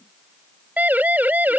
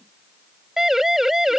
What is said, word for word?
(no speech)